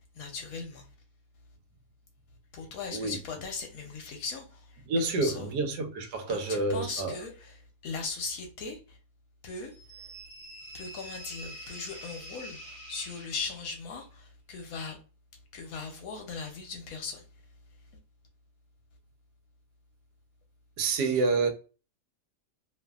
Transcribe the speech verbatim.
naturellement. Pour toi, est-ce que tu Oui. partages cette même réflexion Bien que sûr, ça? bien sûr que je Donc, partage, tu heu, penses ça. que la société peut, peut, comment dire, peut jouer un rôle sur le changement que va, que va avoir dans la vie d'une personne. C'est, heu